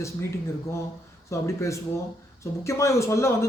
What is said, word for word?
Meeting இருக்கும். So அப்படி பேசுவோம். ஸோ முக்கியமாக இவர் சொல்ல வந்து